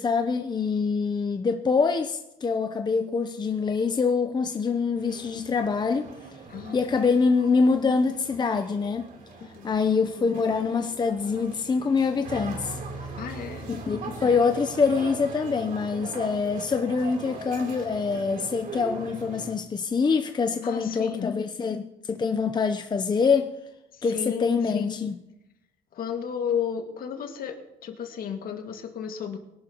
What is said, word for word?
sabe? E depois que eu acabei o curso de inglês, eu consegui um visto de trabalho e acabei me, me mudando de cidade, né? Aí eu fui morar numa cidadezinha de cinco mil habitantes. E foi outra experiência também, mas é, sobre o intercâmbio, é, você quer alguma informação específica? Você comentou ah, que talvez você, você tenha vontade de fazer. O que, que você tem em mente? Quando, quando você, tipo assim, quando você começou